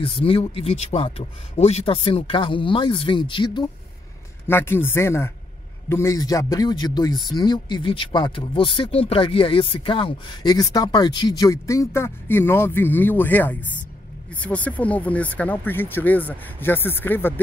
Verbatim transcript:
dois mil e vinte e quatro. Hoje está sendo o carro mais vendido na quinzena do mês de abril de dois mil e vinte e quatro. Você compraria esse carro? Ele está a partir de oitenta e nove mil reais. E se você for novo nesse canal, por gentileza, já se inscreva.